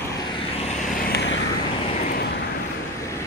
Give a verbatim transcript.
(no speech)